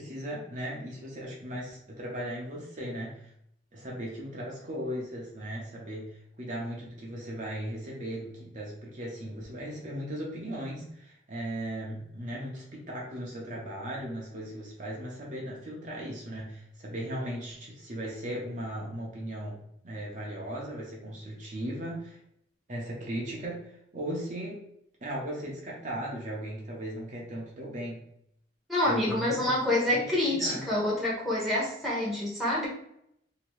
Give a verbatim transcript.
precisa, né? Isso você acha que mais trabalhar em você, né? É saber filtrar as coisas, né? Saber cuidar muito do que você vai receber, do que das, porque assim, você vai receber muitas opiniões, é, né? Muitos pitacos no seu trabalho, nas coisas que você faz, mas saber na- filtrar isso, né? Saber realmente se vai ser uma, uma opinião é, valiosa, vai ser construtiva essa crítica, ou se é algo a ser descartado de alguém que talvez não quer tanto o teu bem. Não, Eu amigo, tenho mas uma bastante coisa é essa crítica, necessidade. outra coisa é assédio, sabe?